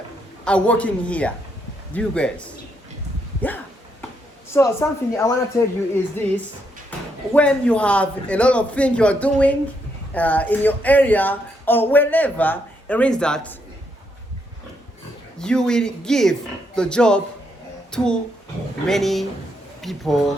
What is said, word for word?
are working here. You guys. Yeah. So something I want to tell you is this. When you have a lot of things you are doing uh, in your area or wherever, it means that you will give the job to many people